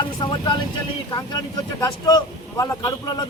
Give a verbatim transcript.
నాలుగు సంవత్సరాల నుంచి ఈ కాంక్రీట్ నుంచి వచ్చే డస్ట్ వాళ్ళ కడుపులలో